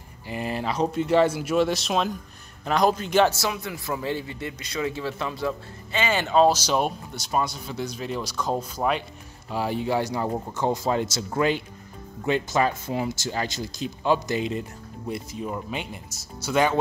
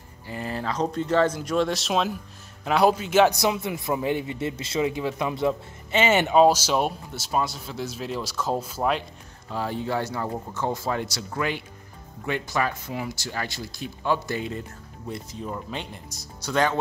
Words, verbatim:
And I hope you guys enjoy this one. And I hope you got something from it. If you did, be sure to give it a thumbs up. And also, the sponsor for this video is ColdFlight. Uh, you guys know I work with ColdFlight. It's a great, great platform to actually keep updated with your maintenance. So that way,